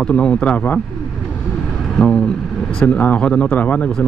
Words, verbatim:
A moto não travar, não, a roda não travar, né? Você não